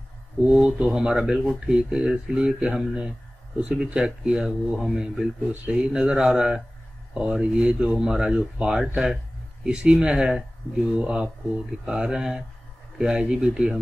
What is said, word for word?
वो तो हमारा बिल्कुल ठीक है, इसलिए कि हमने उसे भी चेक किया, वो हमें बिल्कुल सही नज़र आ रहा है। और ये जो हमारा जो फॉल्ट है इसी में है जो आपको दिखा रहे हैं कि आई जी बी टी हम